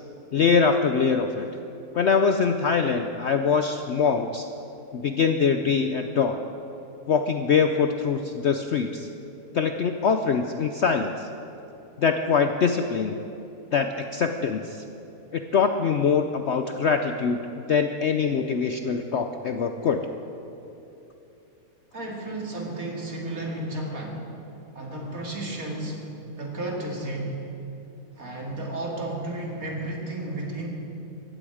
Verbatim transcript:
layer after layer of it. When I was in Thailand, I watched monks begin their day at dawn, walking barefoot through the streets, collecting offerings in silence. That quiet discipline, that acceptance, it taught me more about gratitude than any motivational talk ever could. I feel something similar in Japan. And the precisions, the courtesy, and the art of doing everything within